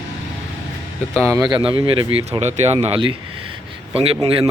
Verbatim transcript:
ਤੇ ਤਾਂ ਮੈਂ ਕਹਿੰਦਾ ਵੀ ਮੇਰੇ ਵੀਰ ਥੋੜਾ ਧਿਆਨ ਨਾਲ ਹੀ ਪੰਗੇ ਪੁੰਗੇ